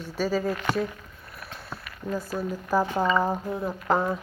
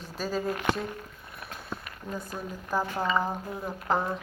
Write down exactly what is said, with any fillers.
ਜਿਹਦੇ ਦੇ ਵਿੱਚ ਲਸਣ ਦਿੱਤਾ ਪਾ। ਹੁਣ ਆਪਾਂ